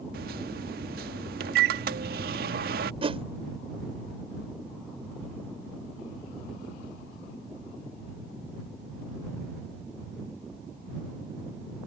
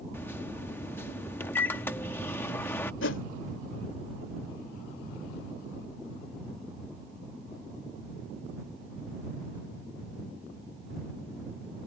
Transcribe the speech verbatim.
(no speech)